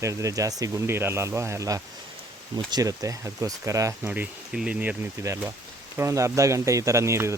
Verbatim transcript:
ಹೇಳಿದ್ರೆ ಜಾಸ್ತಿ ಗುಂಡಿ ಇರಲ್ಲ ಅಲ್ವಾ, ಎಲ್ಲ ಮುಚ್ಚಿರುತ್ತೆ. ಅದಕ್ಕೋಸ್ಕರ ನೋಡಿ ಇಲ್ಲಿ ನೀರು ನಿಂತಿದೆ ಅಲ್ವಾ, ಒಂದು ಅರ್ಧ ಗಂಟೆ ಈ ಥರ ನೀರಿರುತ್ತೆ.